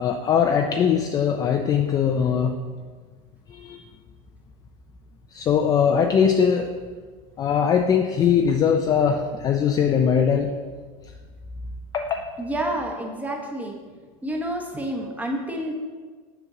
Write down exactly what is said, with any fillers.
uh, or at least uh, I think uh, so uh, at least uh, uh, I think he deserves, uh, as you said, a medal. Yeah, exactly. You know, same. Until